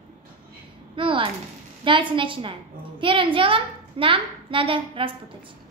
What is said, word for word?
Ну ладно, давайте начинаем. Первым делом нам надо распутать.